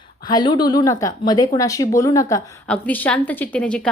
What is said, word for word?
हलू डुलू नका, मध्ये कुणाशी बोलू नका, अगदी शांत चित्तेने जे